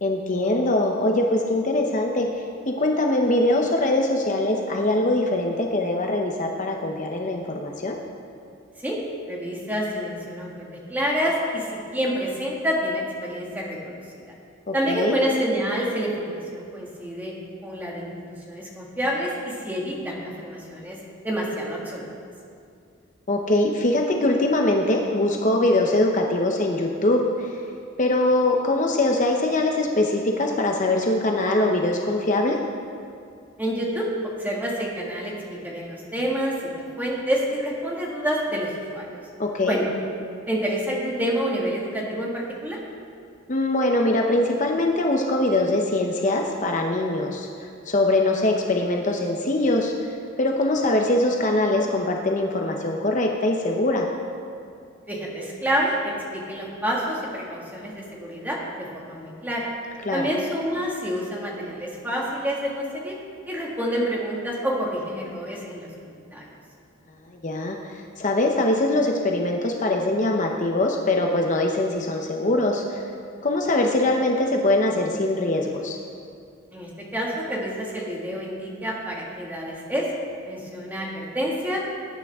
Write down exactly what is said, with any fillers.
Entiendo. Oye, pues qué interesante. Y cuéntame, ¿en videos o redes sociales hay algo diferente que deba revisar para confiar en la información? Sí, revisa si menciona fuentes claras y si quien presenta tiene experiencia reconocida. Ok. También es buena señal si la información coincide con la de instituciones confiables y si evitan afirmaciones demasiado absolutas. Ok, fíjate que últimamente busco videos educativos en YouTube, pero ¿cómo sé? O sea, ¿hay señales específicas para saber si un canal o video es confiable? En YouTube, observa si el canal explica bien los temas, cita fuentes y responde dudas de los usuarios. Ok. Cuéntame, ¿te interesa algún tema o nivel educativo en particular? Mm, Bueno, mira, principalmente busco videos de ciencias para niños, sobre, no sé, experimentos sencillos, pero ¿cómo saber si esos canales comparten información correcta y segura? Fíjate, es clave que expliquen los pasos y precauciones de seguridad de forma muy clara. Claro. También suma si usan materiales fáciles de conseguir y responden preguntas o corrigen errores en los comentarios. Ah, ya. Sabes, a veces los experimentos parecen llamativos, pero pues no dicen si son seguros. ¿Cómo saber si realmente se pueden hacer sin riesgos? En este caso, revisa si el video indica para qué edades es, menciona advertencias